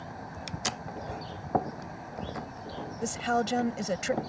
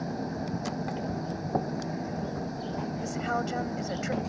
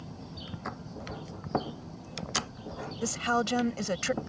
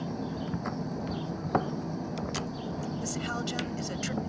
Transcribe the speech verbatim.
This halogen is a trick.